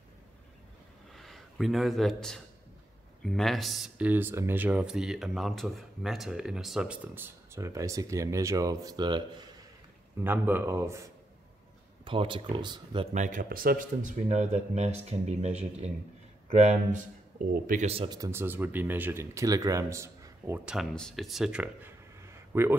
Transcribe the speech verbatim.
We know that mass is a measure of the amount of matter in a substance. So basically a measure of the number of particles that make up a substance. We know that mass can be measured in grams, or bigger substances would be measured in kilograms or tons, et cetera. We